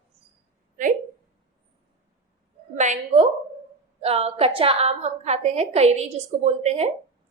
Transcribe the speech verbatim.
Right. Mango, कच्चा आम हम खाते हैं, कैरी जिसको बोलते हैं,